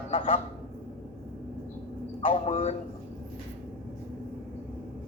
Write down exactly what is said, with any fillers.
นะครับเอามือ